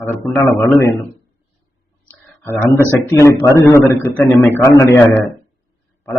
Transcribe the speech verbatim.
அதற்குண்டான வலு வேண்டும். அது அந்த சக்திகளை பருகுவதற்குத்தான் நம்மை கால்நடையாக பல